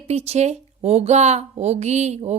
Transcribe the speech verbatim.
पीछे होगा, होगी, होगा।